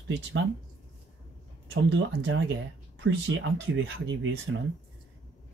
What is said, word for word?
수도 있지만 좀 더 안전하게 풀리지 않기 위해 하기 위해서는